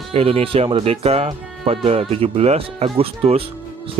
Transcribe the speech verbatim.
Indonesia Merdeka pada tujuh belas Agustus